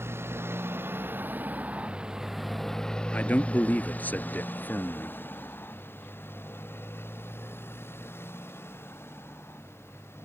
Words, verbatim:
I don't believe it, said Dick firmly.